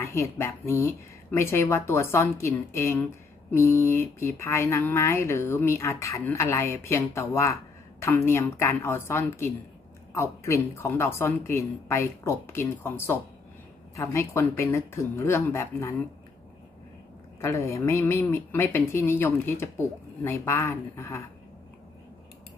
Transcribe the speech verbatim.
เหตุแบบนี้ไม่ใช่ว่าตัวซ่อนกลิ่นเองมีผีพายนางไม้หรือมีอาถรรพ์อะไรเพียงแต่ว่าธรรมเนียมการเอาซ่อนกลิ่นเอากลิ่นของดอกซ่อนกลิ่นไปกลบกลิ่นของศพทำให้คนไปนึกถึงเรื่องแบบนั้นก็เลยไม่ไม่ไม่เป็นที่นิยมที่จะปลูกในบ้านนะคะ